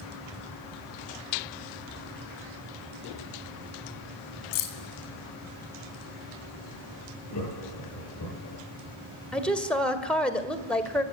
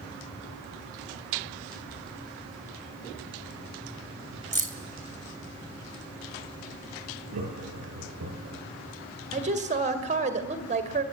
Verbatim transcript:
I just saw a car that looked like her